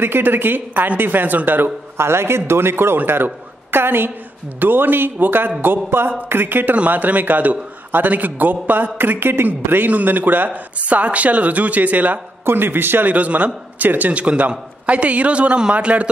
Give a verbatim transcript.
క్రికెటర్కి anti fans ఉంటారు, అలాగే ధోనికి కూడా ఉంటారు. కానీ ధోని ఒక గొప్ప క్రికెటర్ మాత్రమే కాదు, అతనికి గొప్ప క్రికెటింగ్ బ్రెయిన్ ఉందని కూడా సాక్ష్యాలు రుజువు చేసేలా కొన్ని విషయాలు ఈరోజు మనం చర్చించుకుందాం. అయితే ఈరోజు మనం మాట్లాడుతూ